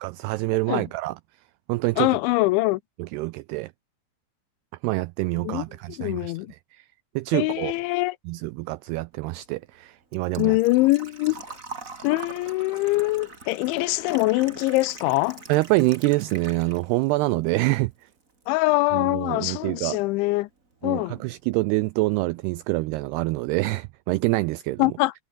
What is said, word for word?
活始める前から、本当にちょっと時を受けて、まあやってみようかって感じになりましたね。で、中高に部活やってまして、今でもやってます。え、イギリスでも人気ですか？あ、やっぱり人気ですね。あの、本場なのでああ、そうですよね。もう格式と伝統のあるテニスクラブみたいなのがあるのでまあ行けないんですけれども。